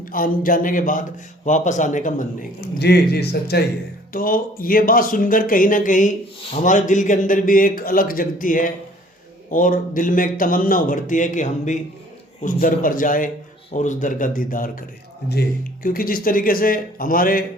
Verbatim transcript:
आन जाने के बाद वापस आने का मन नहीं करता। जी जी सच्चाई है। तो ये बात सुनकर कहीं ना कहीं हमारे दिल के अंदर भी एक अलग जगती है और दिल में एक तमन्ना उभरती है कि हम भी उस दर पर जाए और उस दर का दीदार करें। जी, क्योंकि जिस तरीके से हमारे